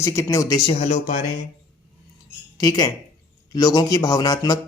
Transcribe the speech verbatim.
से कितने उद्देश्य हल हो पा रहे हैं, ठीक है। लोगों की भावनात्मक